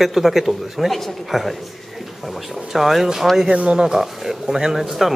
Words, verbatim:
ペットだけってことですよね。はい、ジャケットです。はいはい。わかりました。じゃあ、ああいう、ああいう辺のなんか、この辺のやつだったら